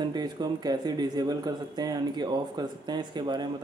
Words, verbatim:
percentage को हम कैसे डिसेबल कर सकते हैं यानी कि ऑफ कर सकते हैं, इसके बारे में